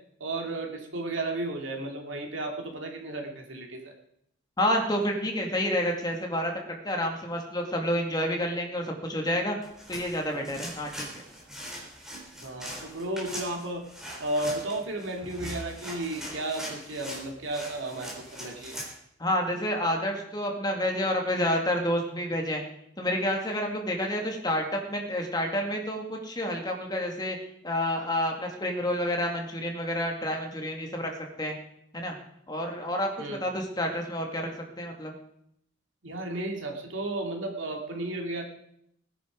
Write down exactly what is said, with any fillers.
और डिस्को वगैरह भी हो जाए, मतलब वहीं पे आपको तो पता है कितनी सारी फैसिलिटीज है। हाँ तो फिर ठीक है, सही रहेगा, छह से बारह तक करते हैं आराम से, मस्त लोग सब लोग एंजॉय भी कर लेंगे और सब कुछ हो जाएगा, तो ये ज्यादा बेटर है। हाँ ठीक है। हाँ ब्रो, फिर आप बताओ फिर मेन्यू वगैरह की क्या सोचे, मतलब क्या हमारे को करना चाहिए। हाँ जैसे आदर्श तो अपना वेज है और अपने ज्यादातर दोस्त भी वेज हैं, तो मेरे ख्याल से अगर हम लोग देखा जाए तो स्टार्टअप में स्टार्टर में तो कुछ हल्का फुल्का जैसे आ, आ, अपना स्प्रिंग रोल वगैरह, मंचूरियन वगैरह, ड्राई मंचूरियन, ये सब रख सकते हैं, है ना। और और आप कुछ बता हम्म दो स्टार्टर्स में और क्या रख सकते हैं मतलब। यार मेरे हिसाब से तो मतलब अ, पनीर वगैरह